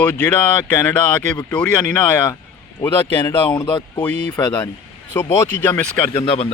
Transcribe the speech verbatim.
ਜਿਹੜਾ ਕੈਨੇਡਾ ਆ ਕੇ ਵਿਕਟੋਰੀਆ ਨਹੀਂ ਨਾ ਆਇਆ, ਉਹਦਾ ਕੈਨੇਡਾ ਆਉਣ ਦਾ ਕੋਈ ਫਾਇਦਾ ਨਹੀਂ। ਸੋ ਬਹੁਤ ਚੀਜ਼ਾਂ ਮਿਸ ਕਰ ਜਾਂਦਾ ਬੰਦਾ।